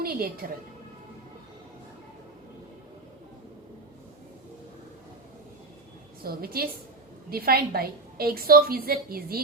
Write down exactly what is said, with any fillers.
Unilateral. So which is defined by x of z is equal